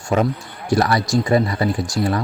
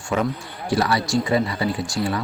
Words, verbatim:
forum ila ajing kren hakani kajing lang